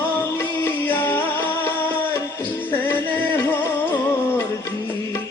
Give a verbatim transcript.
আমি আর